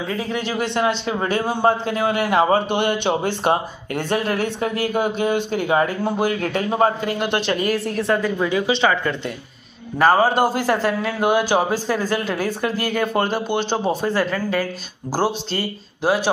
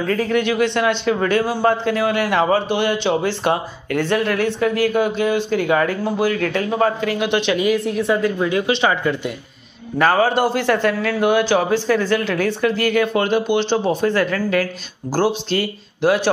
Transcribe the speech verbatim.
Degree education आज के video में हम बात करने वाले हैं नाबार्ड दो हज़ार चौबीस का रिजल्ट रिलीज कर दिए गए, उसके रिगार्डिंग में पूरी डिटेल में बात करेंगे। तो चलिए इसी के साथ एक वीडियो को स्टार्ट करते हैं। नाबार्ड ऑफिस अटेंडेंट दो हज़ार चौबीस का रिजल्ट रिलीज कर दिए गए for the post of office attendant groups की दो हज़ार